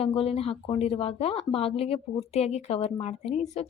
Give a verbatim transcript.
ರಂಗೋಲಿನ ಹಾಕ್ಕೊಂಡಿರುವಾಗ ಬಾಗಿಲಿಗೆ ಪೂರ್ತಿಯಾಗಿ ಕವರ್ ಮಾಡ್ತೀನಿ. ಸೊ